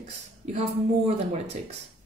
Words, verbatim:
You have more than what it takes.